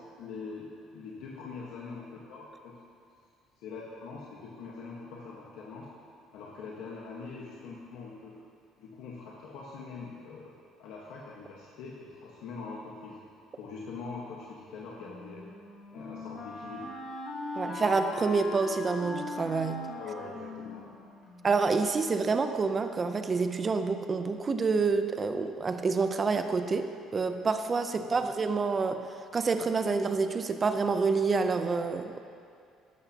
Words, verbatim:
Les, les deux premières années, on peut pas. En fait, c'est l'alternance. Les deux premières années, on peut pas faire d'alternance. Alors que la dernière année, justement, on peut. Du coup, on fera trois semaines euh, à la fac, à l'université, et trois semaines en entreprise. Pour justement, comme je t'ai dit tout à l'heure, garder euh, un certain équilibre. Ouais, faire un premier pas aussi dans le monde du travail. Ouais, ouais, exactement. Alors ici, c'est vraiment commun qu'en fait les étudiants ont beaucoup, ont beaucoup de, euh, un- ils ont un travail à côté. Euh, parfois, c'est pas vraiment, euh, quand c'est les premières années de leurs études, c'est pas vraiment relié à leur, euh,